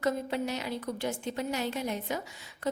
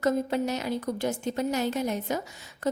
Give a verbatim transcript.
कमी पण नाही आणि खूप जास्ती पण नाही घालायचं.